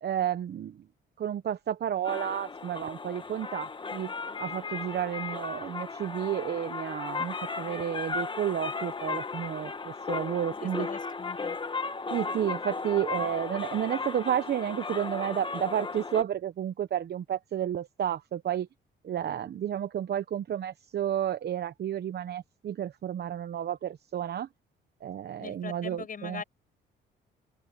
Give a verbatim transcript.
ehm, con un passaparola, insomma aveva un po' di contatti, ha fatto girare il mio il mio C V e mi ha mi ha fatto avere dei colloqui e poi alla fine questo lavoro. Sei Quindi stata assunta. sì, sì, infatti, ehm, non è non è stato facile neanche secondo me da da parte sua, perché comunque perdi un pezzo dello staff. Poi il diciamo che un po' il compromesso era che io rimanessi per formare una nuova persona, ehm, Nel in frattempo modo che che magari